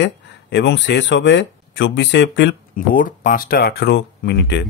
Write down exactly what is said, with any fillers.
এবং শেষ হবে চব্বিশে এপ্রিল ভোর পাঁচটা আঠেরো মিনিটে।